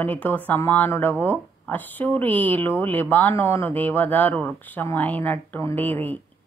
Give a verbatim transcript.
అతనితో సమానుడవు. అష్షూరీయులు లెబానోను దేవదారు వృక్షం అయినట్టుండిరి.